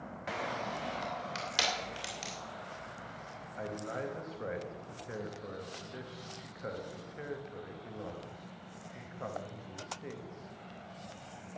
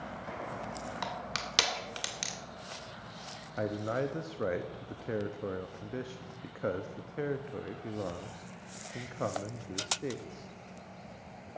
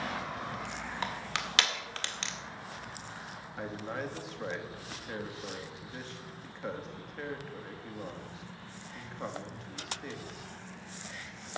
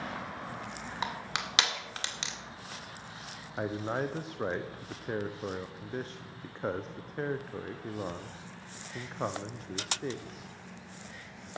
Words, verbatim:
I deny this right to the territorial condition because the territory belongs in common to the states.